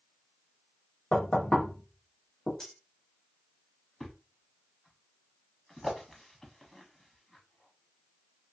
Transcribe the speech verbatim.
(no speech)